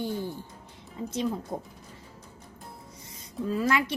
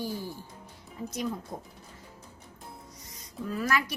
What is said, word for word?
นี่น้ำจิ้มของกบน่ากิน